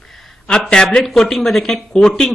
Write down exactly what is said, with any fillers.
आप tablet coating में देखें, कोटिंग